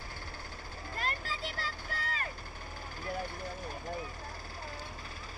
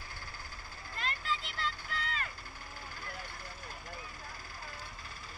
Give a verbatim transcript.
Ganpati Bappa